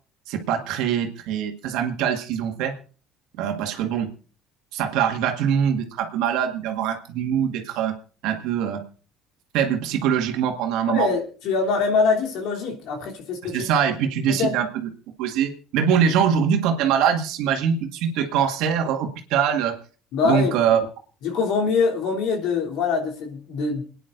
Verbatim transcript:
C'est pas très, très, très amical ce qu'ils ont fait. Euh, parce que bon, ça peut arriver à tout le monde d'être un peu malade, d'avoir un coup de mou, d'être euh, un peu euh, faible psychologiquement pendant un moment. Mais tu es en arrêt maladie, c'est logique. Après, tu fais ce que tu veux. C'est ça, et puis tu décides un peu de te proposer. Mais bon, les gens aujourd'hui, quand tu es malade, ils s'imaginent tout de suite cancer, hôpital. Bah, donc, oui. euh, du coup, vaut mieux, vaut mieux de, voilà, de, de,